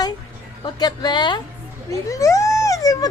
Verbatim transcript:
Pocket ba? Really?